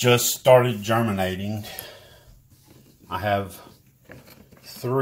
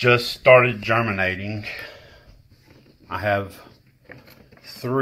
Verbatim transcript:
just started germinating. I have three